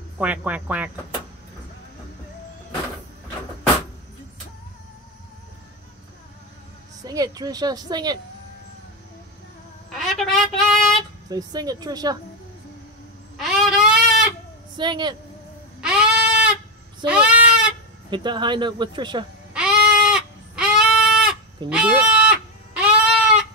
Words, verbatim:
quack quack quack. Sing it, Trisha, sing it. Say sing it, Trisha. Sing it. Sing it. Hit that high note with Trisha. Can you do it?